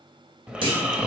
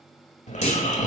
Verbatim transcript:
(no speech)